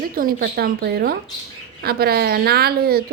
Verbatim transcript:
துணி பத்தாமல் போயிடும். அப்புறம் நாலு